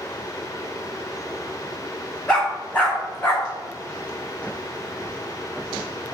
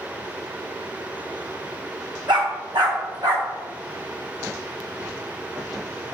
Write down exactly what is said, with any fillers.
(no speech)